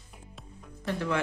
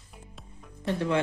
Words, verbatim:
അതുപോലെ